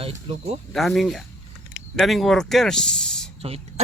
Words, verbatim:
Itlog oh. Daming daming workers. So it